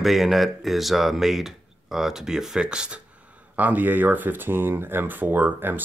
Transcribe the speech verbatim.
Bayonet is uh, made uh, to be affixed on the A R fifteen, M four, M